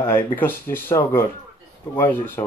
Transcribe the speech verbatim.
Right, because it is so good. But why is it so